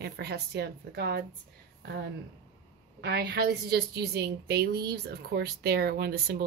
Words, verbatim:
and for Hestia and for the gods. Um, I highly suggest using bay leaves. Of course, they're one of the symbols